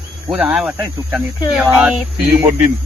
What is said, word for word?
ผู้ชายว่าใช้สุกจันทร์ที่ว่าที่อยู่บนดิน